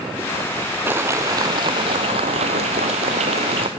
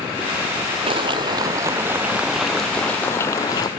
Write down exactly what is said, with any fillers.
(no speech)